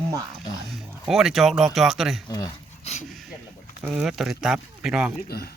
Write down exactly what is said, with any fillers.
หมาบ้านโอ้ได้จอกดอกจอกตัวนี้เออเออตัวนี้ตับพี่น้อง